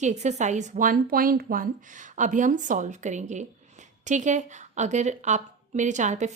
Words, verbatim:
की exercise one point one अभी हम सॉल्व करेंगे। ठीक है, अगर आप मेरे चैनल पे